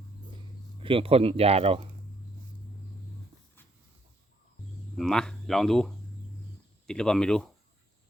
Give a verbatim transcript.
เครื่องพ่นยาเรามาลองดูติดหรือเปล่าไม่รู้